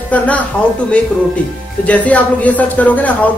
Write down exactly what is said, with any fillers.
करना how to make रोटी। तो जैसे ही आप लोग ये सर्च करोगे ना हाउ